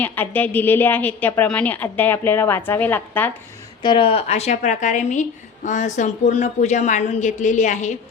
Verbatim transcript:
अध्याय दिलेले आहेत त्याप्रमाणे अध्याय आपल्याला वाचावे लागतात। तर अशा प्रकारे मी संपूर्ण पूजा मांडून घेतलेली आहे।